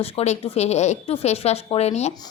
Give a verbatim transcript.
করে একটু ফে একটু ফেস ওয়াশ করে নিয়ে